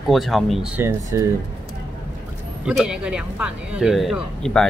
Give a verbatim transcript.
过桥米线是，我点了一个凉拌的，因为有点热，一百